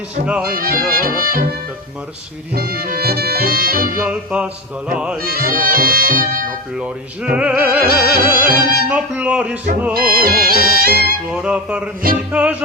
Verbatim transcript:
Gaire, que et marciria el pas de l'aire. No ploris gens, no ploris no, plora per mi que jo